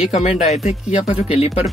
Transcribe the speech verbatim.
ये कमेंट आए थे कि आपका जो कैलिपर